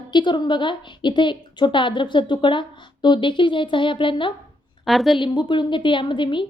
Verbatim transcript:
नक्की करून बघा. इथे एक छोटा अद्रकचा तुकडा तो देखील घ्यायचा आहे आपल्याला. अर्धा लिंबू पिळून घेते यामध्ये मी.